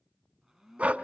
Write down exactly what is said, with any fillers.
(no speech)